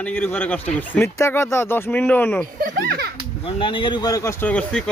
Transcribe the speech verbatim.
মিথ্যা কথা, দশ মিনিট হলো গন্ডানিকের উপরে কষ্ট করছি।